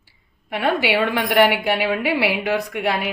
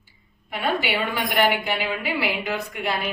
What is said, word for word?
మనం దేవుడి మందిరానికి కానివ్వండి, మెయిన్ డోర్స్కి కానీ